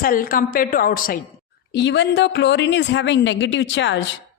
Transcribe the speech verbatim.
cell compared to outside. Even though chlorine is having negative charge,